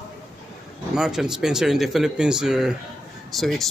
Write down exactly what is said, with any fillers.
Marks and Spencer in the Philippines are so expensive.